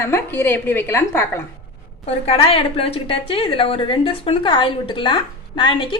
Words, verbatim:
நம்ம கீரை எப்படி வைக்கலாம்னு பார்க்கலாம். ஒரு கடாய் அடுப்பில் வச்சுக்கிட்டாச்சு. இதில் ஒரு ரெண்டு ஸ்பூனுக்கு ஆயில் விட்டுக்கலாம். நான் இன்னைக்கு